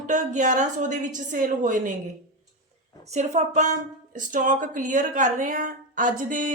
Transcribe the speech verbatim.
ਗਿਆਰਾਂ ਸੌ ਦੇ ਵਿੱਚ ਸੇਲ ਹੋਏ ਨੇਗੇ। ਸਿਰਫ ਆਪਾਂ ਸਟਾਕ ਕਲੀਅਰ ਕਰ ਰਹੇ ਹਾਂ ਅੱਜ ਦੇ